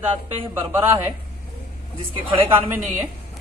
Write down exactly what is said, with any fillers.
दांत पे बरबरा है, जिसके खड़े कान में नहीं है।